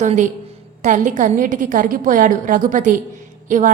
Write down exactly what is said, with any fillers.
తల్లి కన్నీటికి కరిగిపోయాడు రఘుపతి. ఇవాళ